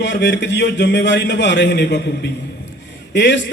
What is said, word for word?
ਵਿਰਕ ਜੀ ਉਹ ਜ਼ਿੰਮੇਵਾਰੀ ਨਿਭਾ ਰਹੇ ਨੇ ਬਖੂਬੀ। ਇਸ